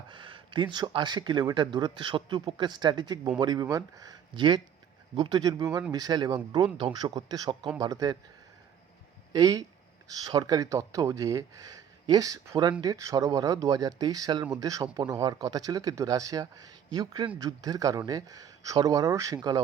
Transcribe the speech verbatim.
তিনশো আশি কিলোমিটার দূরত্বে শত্রুপক্ষের স্ট্র্যাটেজিক বোমারি বিমান, জেট, গুপ্তচর বিমান, মিসাইল এবং ড্রোন ধ্বংস করতে সক্ষম ভারতের এই সরকারি তথ্য যে এস ফোর হান্ড্রেড সরবরাহ দু হাজার তেইশ সালের মধ্যে সম্পন্ন হওয়ার কথা ছিল, কিন্তু রাশিয়া ইউক্রেন যুদ্ধের কারণে সরবরাহ শৃঙ্খলা